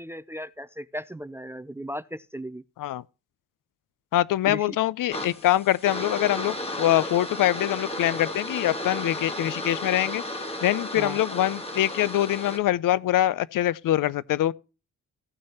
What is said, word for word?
गए तो यार कैसे कैसे बन जाएगा, फिर ये बात कैसे चलेगी। हाँ हाँ, तो मैं बोलता हूँ कि एक काम करते हैं हम लोग, अगर हम लोग फोर टू फाइव डेज हम लोग प्लान करते हैं कि अपन ऋषिकेश में रहेंगे, देन फिर हम हाँ लोग वन एक या दो दिन में हम लोग हरिद्वार पूरा अच्छे से एक्सप्लोर कर सकते हैं। तो